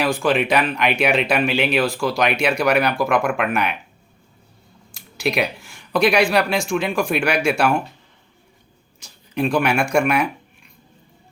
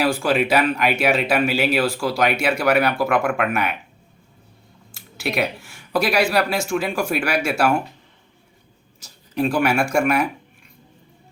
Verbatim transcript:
उसको return I T R return मिलेंगे उसको, तो आई टी आर के बारे में आपको प्रॉपर पढ़ना है, ठीक है। ओके गाइज, मैं अपने स्टूडेंट को फीडबैक देता हूँ, इनको मेहनत करना है।